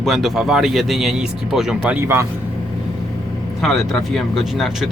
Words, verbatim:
błędów, awarii, jedynie niski poziom paliwa, ale trafiłem w godzinach